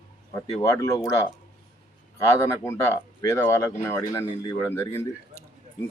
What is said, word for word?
ప్రతి వార్డులో కూడా కాదనకుండా పేదవాళ్ళకు మేము అడిగిన నీళ్ళు ఇవ్వడం జరిగింది.